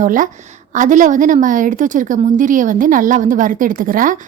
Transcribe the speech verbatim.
அதில் வந்து நம்ம எடுத்து வச்சுருக்க முந்திரியை வந்து நல்லா வந்து வறுத்து எடுத்துக்கிறேன்.